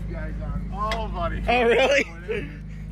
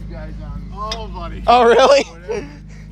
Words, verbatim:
You guys on. Oh, buddy. Oh, really?